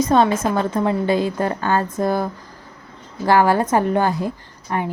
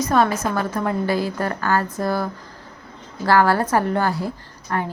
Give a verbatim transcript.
स्वामी समर्थ मंडळी, तर आज गावाला चाललो आहे आणि